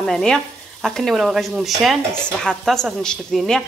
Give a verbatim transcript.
مانيا هاك نورو غاجمو مشان الصباح الطاسه نشرف ديالنا